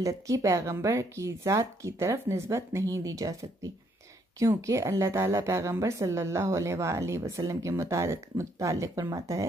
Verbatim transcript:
मिल्लत की पैगंबर की ज़ात की तरफ निस्बत नहीं दी जा सकती, क्योंकि अल्लाह ताला पैगंबर सल्लल्लाहु अलैहि वसल्लम के मुतालिक फरमाता है